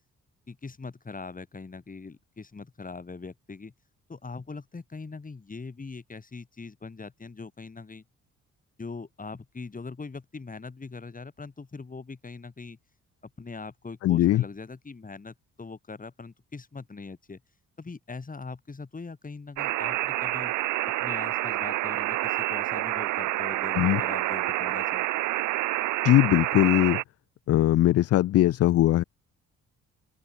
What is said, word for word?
कि किस्मत खराब है, कहीं न कहीं किस्मत खराब है व्यक्ति की। तो आपको लगता है कहीं न कहीं ये भी एक ऐसी चीज़ बन जाती है ना, जो कहीं न कहीं जो आपकी जो अगर कोई व्यक्ति मेहनत भी कर जा रहा है, परंतु फिर वो भी कहीं न कहीं अपने आप को ही हाँ जी। कोसने लग जाता है कि मेहनत तो वो कर रहा है, परंतु किस्मत नहीं अच्छी है। कभी ऐसा आपके साथ हुआ या कहीं न कहीं आपने कभी अपने आस-पास वातावरण में किसी को ऐसा अनुभव करते हुए देखा हो? हुँ। अगर आप जो बताना चाहें? जी, बिल्कुल अ, मेरे साथ भी ऐसा हुआ है।